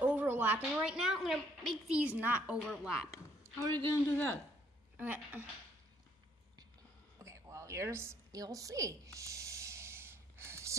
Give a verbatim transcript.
overlapping right now. I'm gonna make these not overlap. How are you gonna do that? Okay. Okay, well, here's, you'll see.